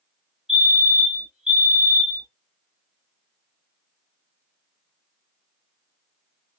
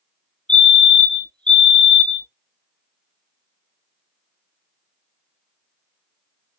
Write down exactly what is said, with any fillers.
(no speech)